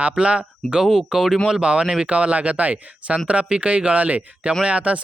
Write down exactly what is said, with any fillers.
आपला गहू कवडीमोल भावाने विकावा लागत आहे. संत्रा पीकही गळाले, त्यामुळे आता